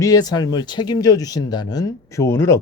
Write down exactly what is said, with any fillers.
우리의 삶을 책임져 주신다는 교훈을 얻습니다.